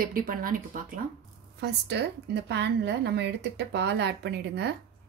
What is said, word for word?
எப்படி பண்ணலாம்னு இப்போ பார்க்கலாம். ஃபஸ்ட்டு இந்த பேனில் நம்ம எடுத்துக்கிட்ட பால் ஆட் பண்ணிவிடுங்க.